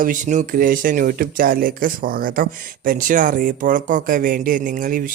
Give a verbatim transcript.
Vishnu creation YouTube ചാനലിലേക്ക് സ്വാഗതം. Pension അറിയിപ്പുകൾക്കൊക്കെ വേണ്ടി നിങ്ങൾ ഈ